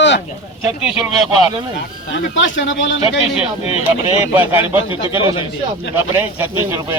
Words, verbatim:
छत्तीस रुपये पाचशे ना बोला छत्तीस रुपये